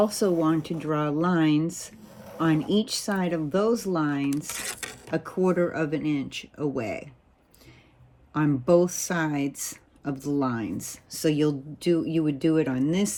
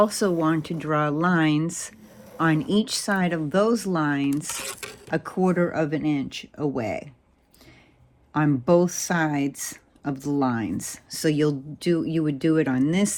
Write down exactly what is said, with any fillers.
Also want to draw lines on each side of those lines a quarter of an inch away on both sides of the lines. So you'll do you would do it on this